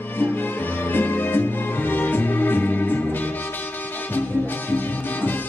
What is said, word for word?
(no speech)